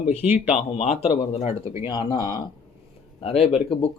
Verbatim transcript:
ரொம்ப ஹீட் ஆகும். மாத்திரை மருந்தெல்லாம் எடுத்துப்பீங்க. ஆனால் நிறைய பேருக்கு புக்